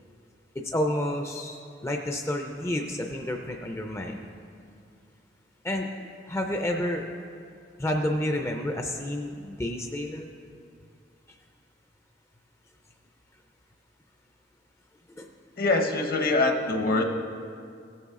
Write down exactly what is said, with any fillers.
It's almost like the story leaves a fingerprint on your mind. And have you ever randomly remember a scene days later? Yes, usually at the work